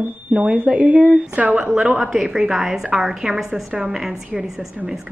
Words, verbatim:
noise that you hear. So little update for you guys, our camera system and security system is